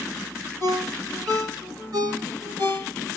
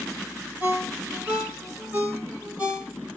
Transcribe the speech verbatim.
(no speech)